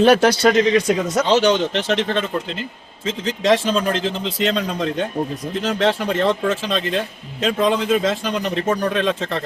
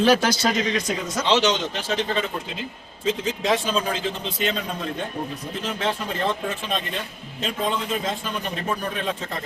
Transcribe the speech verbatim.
ಎಲ್ಲ test certificate ಸಿಗುತ್ತೆ sir? ಹೌದು ಹೌದು, ಟೆಸ್ಟ್ ಸರ್ಟಿಫಿಕೇಟ್ ಕೊಡ್ತೀನಿ ವಿತ್ ವಿತ್ ಬ್ಯಾಚ್ ನಂಬರ್. ನೋಡಿ, ಇದು ನಮ್ಮ ಸಿ ಎಂ ಎಲ್ ನಂಬರ್ ಇದೆ. Okay sir. ಇದನ್ನ ಬ್ಯಾಚ್ ನಂಬರ್ ಯಾವ್ದು ಪ್ರೊಡಕ್ಷನ್ ಆಗಿದೆ, ಏನು ಪ್ರಾಬ್ಲಮ್ ಇದ್ರು ಬ್ಯಾಚ್ ನಂಬರ್ ನಮ್ಮ ರಿಪೋರ್ಟ್ ನೋಡ್ರೆ ಎಲ್ಲ ಚೆಕ್ ಆಗುತ್ತೆ.